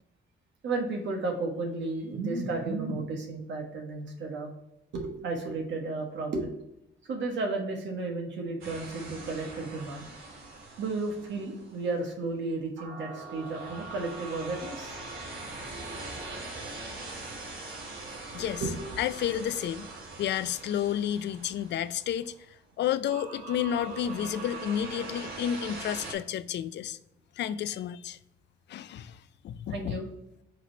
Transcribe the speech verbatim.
When people talk openly, they start, you know, noticing pattern instead of isolated uh, problem. So this awareness, you know, eventually turns into collective demand. Do you feel we are slowly reaching that stage of, you know, collective awareness? Yes, I feel the same. We are slowly reaching that stage, although it may not be visible immediately in infrastructure changes. Thank you so much. Thank you.